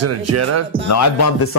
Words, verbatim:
Is it a Jetta? No, I bumped this